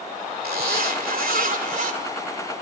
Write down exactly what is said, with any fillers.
(no speech)